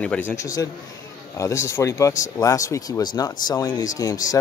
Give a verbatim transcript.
anybody's interested. Uh, this is forty bucks. Last week he was not selling these games